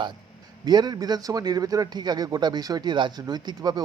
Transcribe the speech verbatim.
বিহারের বিধানসভা নির্বাচনের ঠিক আগে গোটা বিষয়টি রাজনৈতিকভাবে